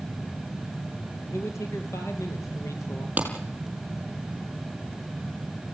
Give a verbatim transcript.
It would take her five minutes to reach Milwaukee.